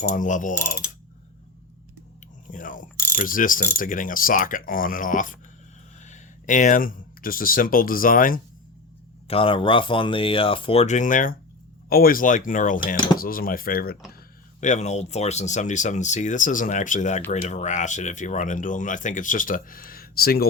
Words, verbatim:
upon level of, you know, resistance to getting a socket on and off. And just a simple design, kind of rough on the uh, forging there. Always liked knurled handles. Those are my favorite. We have an old Thorson seventy-seven C. This isn't actually that great of a ratchet if you run into them. I think it's just a single